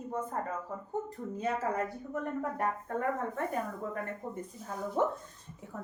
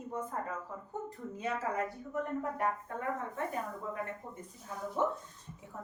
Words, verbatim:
দিব চাদৰখন খুব ধুনীয়া কালাৰ যিসকলে এনেকুৱা ডাৰ্ক কালাৰ ভাল পায় তেওঁলোকৰ কাৰণে খুব বেছি ভাল হ'ব। এখন